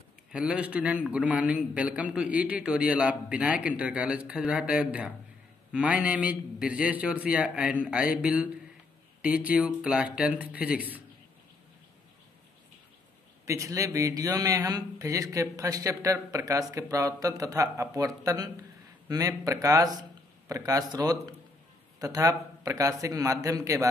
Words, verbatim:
Hello student, good morning. Welcome to E tutorial of Vinayak Inter College, Khajurahat, Ayodhya. My name is Birjesh Chorsia and I will teach you class tenth physics. पिछले video में हम physics के first chapter प्रकाश के परावर्तन तथा अपवर्तन में प्रकाश, प्रकाश स्रोत तथा प्रकाशिक माध्यम के बारे